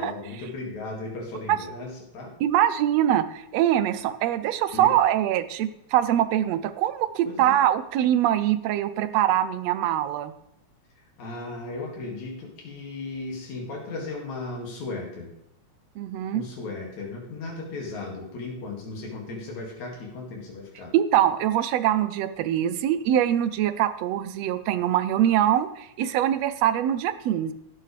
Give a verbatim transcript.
Muito obrigado aí pela sua lembrança, tá? Imagina, Emerson, é, deixa eu só Diga. é, te fazer uma pergunta. Como que Pois não. tá o clima aí para eu preparar a minha mala? Ah, eu acredito que sim, pode trazer uma, um suéter. Um Uhum. suéter, nada pesado, por enquanto. Não sei quanto tempo você vai ficar aqui. Quanto tempo você vai ficar? Então, eu vou chegar no dia treze e aí no dia quatorze eu tenho uma reunião e seu aniversário é no dia quinze.